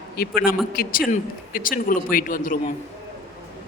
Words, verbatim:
இப்போ நம்ம கிச்சன் கிச்சனுக்குள்ளே போயிட்டு வந்துடுவோம்.